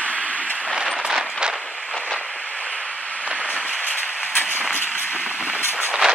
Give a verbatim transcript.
(no speech)